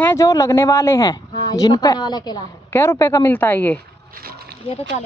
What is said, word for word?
हैं जो लगने वाले हैं, हाँ, जिन पे क्या रुपए का मिलता है ये ये तो